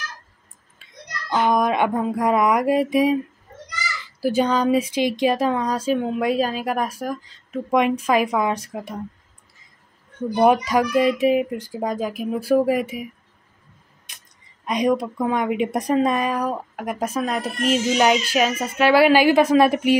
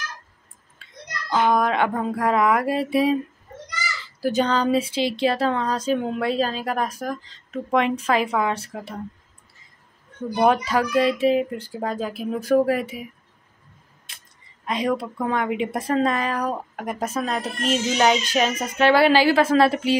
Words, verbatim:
और अब हम घर आ गए थे। तो जहाँ हमने स्टे किया था वहाँ से मुंबई जाने का रास्ता टू पॉइंट फाइव आवर्स का था। तो बहुत थक गए थे, फिर उसके बाद जाके हम लोग सो गए थे। आई होप आपको हमारा वीडियो पसंद आया हो। अगर पसंद आया तो please do like share and subscribe. अगर नहीं भी पसंद आया तो प्लीज़